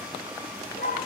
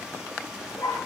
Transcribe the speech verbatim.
(no speech)